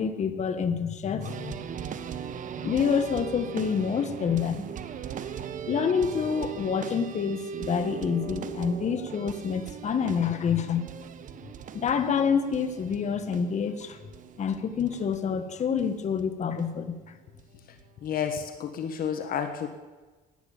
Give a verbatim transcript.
people into chefs, viewers also feel more skilled then. Learning through watching feels very easy, and these shows mix fun and education. That balance keeps viewers engaged, and cooking shows are truly, truly powerful. Yes, cooking shows are true